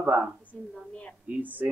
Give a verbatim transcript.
Bang. Isin